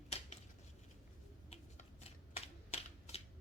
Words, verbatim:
(no speech)